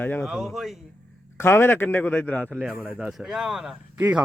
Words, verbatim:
ਆ ਜਾਗਾ ਖਾਵੇਂ ਦਾ ਕਿੰਨੇ ਕੋ ਦਾ ਇਧਰ ਆ ਥੱਲੇ ਆ ਬੜਾ ਦੱਸ ਕੀ